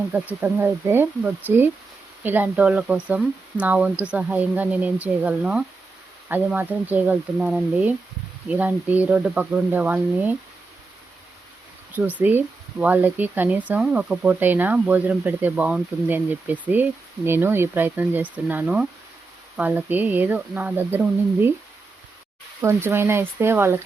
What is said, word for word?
ఖచ్చితంగా అయితే వచ్చి ఇలాంటి వాళ్ళ కోసం నా వంతు సహాయంగా నేనేం చేయగలను అది మాత్రం చేయగలుగుతున్నానండి. ఇలాంటి రోడ్డు పక్కన ఉండే వాళ్ళని చూసి వాళ్ళకి కనీసం ఒక పూటైనా భోజనం పెడితే బాగుంటుంది అని చెప్పేసి నేను ఈ ప్రయత్నం చేస్తున్నాను. వాళ్ళకి ఏదో నా దగ్గర ఉండింది కొంచెమైనా ఇస్తే వాళ్ళకి